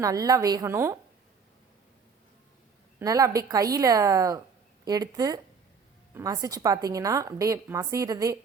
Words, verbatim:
நல்லா வேகணும். நல்லா அப்படி கையில் எடுத்து மசிச்சு பார்த்தீங்கன்னா அப்படியே மசிகிறதே